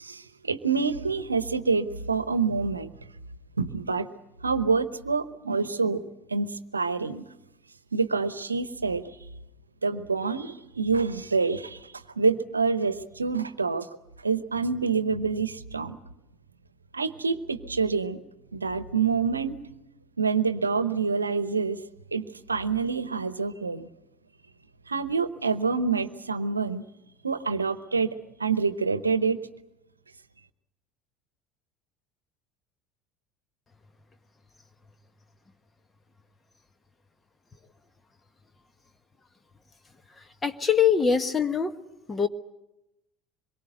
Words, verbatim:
It made me hesitate for a moment, but her words were also inspiring because she said, "The bond you built with a rescued dog is unbelievably strong." I keep picturing that moment when the dog realizes it finally has a home. Have you ever met someone who adopted and regretted it? Actually, yes and no. Both.